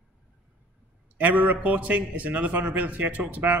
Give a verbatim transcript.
Error reporting is another vulnerability I talked about.